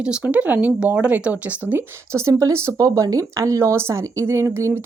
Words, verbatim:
చూసుకుంటే running border అయితే వచ్చేస్తుంది. సో సింపుల్ ఇస్ సూపర్బ్ అండి. అండ్ లా శారీ ఇది నేను గ్రీన్ విత్